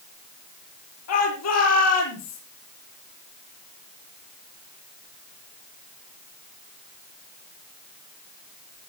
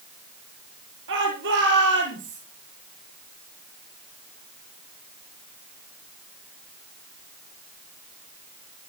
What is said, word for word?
Advance!